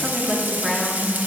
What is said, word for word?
probably like the brown.